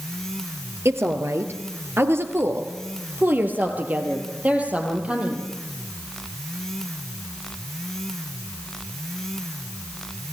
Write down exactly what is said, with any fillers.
It's all right. I was a fool. Pull yourself together. There's someone coming.